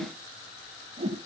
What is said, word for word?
(no speech)